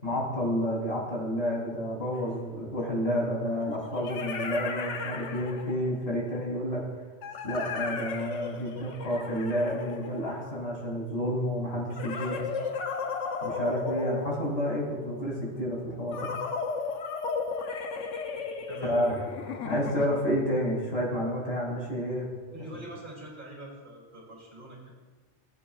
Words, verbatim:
معطل بيعطل اللعب، ده بوظ روح اللعبة، ده الأطفال بيزهقوا من اللعبة مش عارف إيه. في فريق تاني يقول لك لأ ده في دقة في اللعب وده الأحسن عشان الظلم ومحدش يجي مش عارف إيه. يعني حصل بقى إيه كونتروفيرسي كتيرة في الحوار ده. فعايز تعرف إيه تاني؟ شوية معلومات يعني ماشي إيه؟ قول لي قول لي مثلا شويه لعيبه في في برشلونه كده.